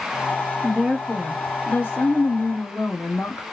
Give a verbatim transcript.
Therefore, the sun and the moon alone are not